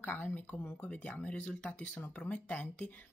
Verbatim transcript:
calmi, comunque vediamo i risultati sono promettenti,